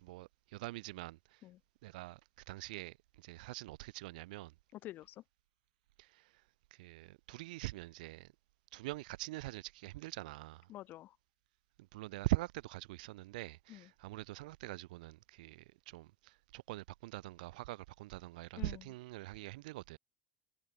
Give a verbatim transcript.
뭐 여담이지만 응. 내가 그 당시에 이제 사진 어떻게 찍었냐면 어떻게 찍었어? 그 둘이 있으면 이제 두 명이 같이 있는 사진을 찍기가 힘들잖아. 맞아. 물론 내가 삼각대도 가지고 있었는데 응. 아무래도 삼각대 가지고는 그 좀 조건을 바꾼다던가 화각을 바꾼다던가 이런 응. 세팅을 하기가 힘들거든.